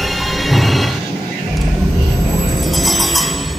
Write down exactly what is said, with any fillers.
(no speech)